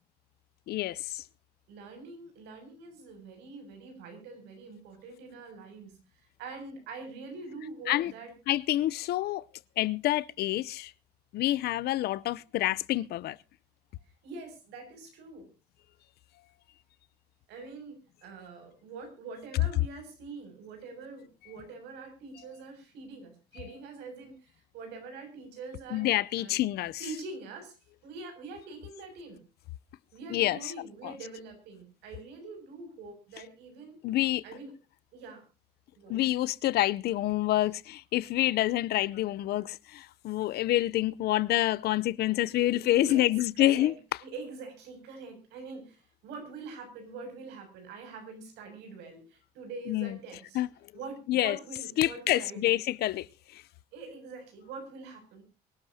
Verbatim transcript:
Yes. Learning is very very vital, very important in our lives, and I really do hope And that. I think so, at that age, we have a lot of grasping power. Yes, that is true. I mean, uh, what whatever we are seeing, whatever whatever our teachers are feeding us, feeding us as in whatever our teachers are They are uh, teaching us. teaching us, we are we are taking that in. We are Yes, growing, of we are course. developing. I really do hope that even, We I mean, yeah, go we ahead. used to write the homeworks. If we doesn't write the homeworks, w- we'll think what the consequences we will face Yes, next day. correct. Exactly, correct. I mean, what will happen? What will happen? I haven't studied well. Today is a Hmm. Uh, test. What yes, what will slip what will test I do? basically. E- Exactly. What will happen?